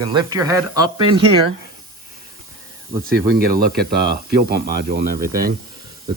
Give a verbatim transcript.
And lift your head up in here. Let's see if we can get a look at the fuel pump module and everything. The